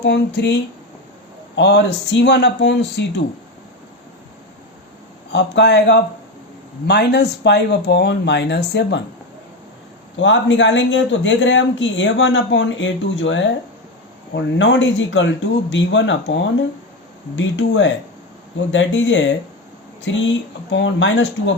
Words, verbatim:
Upon three और सी one upon C to आपका आएगा minus five upon minus seven. तो आप निकालेंगे तो देख रहे हैं हम कि ए वन अपॉन ए टू जो है और not is equal to be one upon B to है, तो that is a three upon minus two